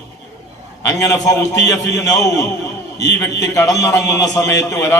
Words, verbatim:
അങ്ങനെ ഫൗത്തിയ ഫിൽ നൗം, ഈ വ്യക്തി കടന്നുറങ്ങുന്ന സമയത്ത് ഒരാൾ